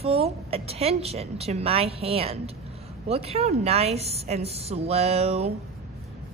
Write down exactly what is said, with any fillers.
full attention to my hand. Look how nice and slow